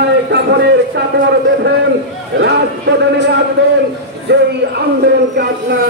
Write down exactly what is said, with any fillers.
কাপড়ের কাপড় বেঁধেন রাজপথে নেমে আসবেন যেই আন্দোলনকে আপনার